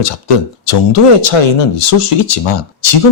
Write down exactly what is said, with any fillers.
잡든 정도의 차이는 있을 수 있지만 지금